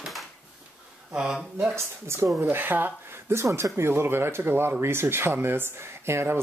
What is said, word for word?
Uh, next, let's go over the hat. This one took me a little bit. I took a lot of research on this, and I was